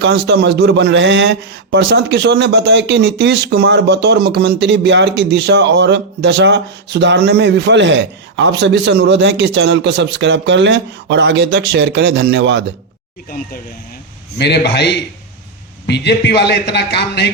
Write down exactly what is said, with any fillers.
अधिकांशतः मजदूर बन रहे हैं। प्रशांत किशोर ने बताया कि नीतीश कुमार बतौर मुख्यमंत्री बिहार की दिशा और दशा सुधारने में विफल है। आप सभी से अनुरोध है कि इस चैनल को सब्सक्राइब कर लें और आगे तक शेयर करें। धन्यवाद। काम कर रहे हैं मेरे भाई, बीजेपी वाले इतना काम नहीं